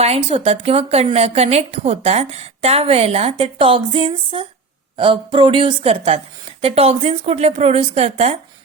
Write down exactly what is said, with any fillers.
Binds होतात किंवा connect होतात त्यावेळेला ते टॉक्झिन्स प्रोड्यूस करतात. ते टॉक्झिन्स कुठले प्रोड्यूस करतात